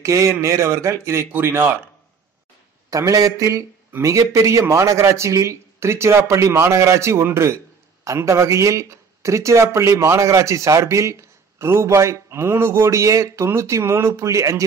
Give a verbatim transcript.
K N Nehru அவர்கள் இதை கூறினார். தமிழகத்தில் மிகப்பெரிய மாநகராட்சிகளில் திருச்சிராப்பள்ளி மாநகராட்சி ஒன்று. அந்த வகையில் திருச்சிராப்பள்ளி மாநகராட்சி சார்பில் ரூபாய் மூணு கோடியே தொண்ணூத்தி மூணு புள்ளி அஞ்சு